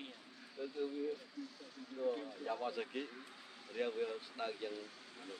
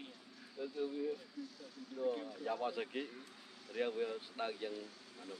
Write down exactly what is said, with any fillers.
Dạ bao giờ kỹ, rêu với đa dạng, nó